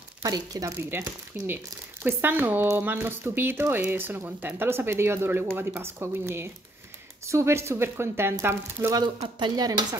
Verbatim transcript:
parecchie da aprire, quindi quest'anno mi hanno stupito e sono contenta. Lo sapete, io adoro le uova di Pasqua, quindi super super contenta. Lo vado a tagliare, mi sa